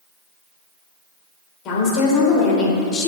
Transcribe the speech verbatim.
Downstairs on the landing, she